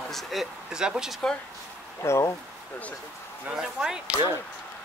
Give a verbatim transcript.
Is, it, is that Butch's car? No. Was it white? Yeah.